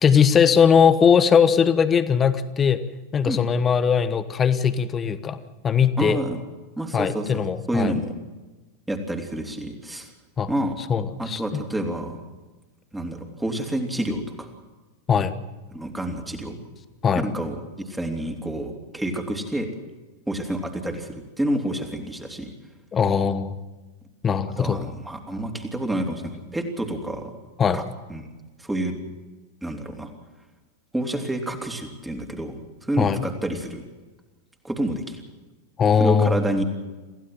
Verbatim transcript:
で、実際その放射をするだけでなくて、なんかその うん。エムアールアイ の解析というか、まあ、見ああ、て、まあそうはい、っていうのそうそう。も、そういうはい。のもやったりするし、あ、まそうなんあ、あとはですね。例えば、なんだろう、放射線治療とか、はい。あの、がんの治療はい。なんかを実際にこう計画して放射線を当てたりするっていうのも放射線技師だし、ああ、なるあとはあの、ほど。まあ、あんま聞いたことないかもしれないけど、ペットとかか、はうん、そういう、なんだろうな、放射性核種っていうんだけど、そういうい。のを使っはい。たりすることもできる。あそれを体あ。に